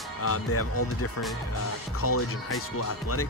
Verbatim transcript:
Um, they have all the different uh, college and high school athletic